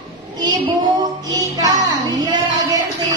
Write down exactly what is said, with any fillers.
Ibu Ika, leader agensi.